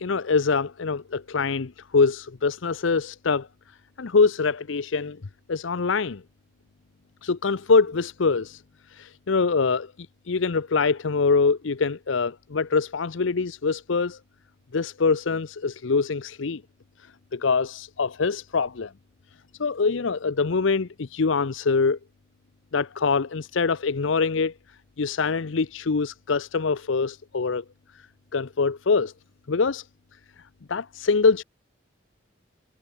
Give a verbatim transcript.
you know is um you know a client whose business is stuck and whose reputation is online. So comfort whispers, you know uh, y- you can reply tomorrow, you can uh, but responsibilities whispers, this person's is losing sleep because of his problem. So uh, you know uh, the moment you answer that call, instead of ignoring it, you silently choose customer first over comfort first, because that single